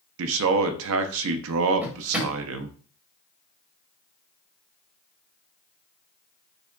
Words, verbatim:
She saw a taxi draw up beside him.